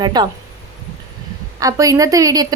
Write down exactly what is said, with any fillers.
കേട്ടോ. അപ്പോൾ ഇന്നത്തെ വീഡിയോ